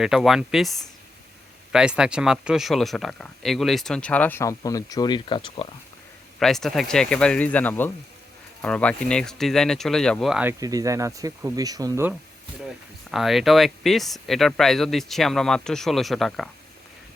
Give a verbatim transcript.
এটা one piece, price থাকছে মাত্র ষোলোশো টাকা। এগুলো স্টোন ছাড়া সম্পূর্ণ জরির কাজ করা, প্রাইসটা থাকছে একেবারে রিজনেবল। আমরা বাকি নেক্সট ডিজাইনে চলে যাব। আরেকটি ডিজাইন আছে খুবই সুন্দর, আর এটাও এক পিস, এটার প্রাইসও দিচ্ছি আমরা মাত্র ষোলোশো টাকা।